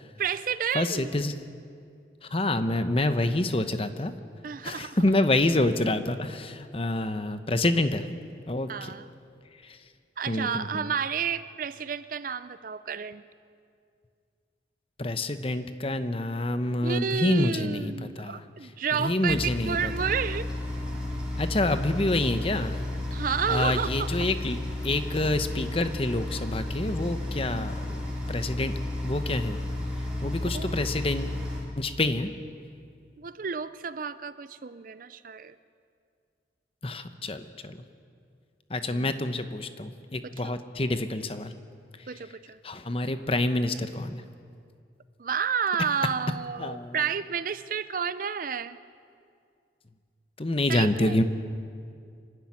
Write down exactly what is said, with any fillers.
First citizen, हाँ मैं मैं वही सोच रहा था। मैं वही सोच रहा था। प्रेसिडेंट है, ओके। हाँ। अच्छा, हमारे प्रेसिडेंट का नाम बताओ करंट। प्रेसिडेंट का नाम भी मुझे नहीं पता, भी मुझे नहीं पता। अच्छा, अभी भी वही है क्या? हाँ। आ, ये जो एक एक स्पीकर थे लोकसभा के, वो क्या प्रेसिडेंट, वो क्या है? वो भी कुछ तो प्रेसिडेंट पे ही हैं। वो तो लोकसभा का कुछ होंगे ना शायद। हाँ, चलो चलो। अच्छा, मैं तुमसे पूछता हूँ एक बहुत ही डिफिकल्ट सवाल। पूछो पूछो। हमारे प्राइम मिनिस्टर कौन है? वाह, प्राइम मिनिस्टर कौन है? तुम नहीं जानती होगी।